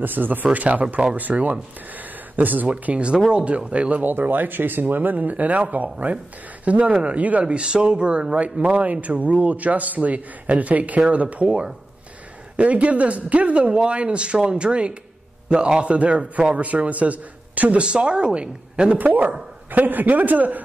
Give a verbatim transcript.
This is the first half of Proverbs thirty-one. This is what kings of the world do. They live all their life chasing women and, and alcohol, right? He says, no, no, no. You got to be sober and right mind to rule justly and to take care of the poor. Give this, give the wine and strong drink, the author there of Proverbs thirty-one says, to the sorrowing and the poor. Right? Give it to the